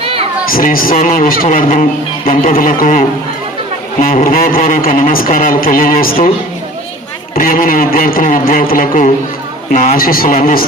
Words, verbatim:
శ్రీ సోమ విష్ణువర్ధన్ దంపతులకు నా హృదయపూర్వక నమస్కారాలు తెలియజేస్తూ ప్రియమైన విద్యార్థిని విద్యార్థులకు నా ఆశీస్సులు అందిస్తూ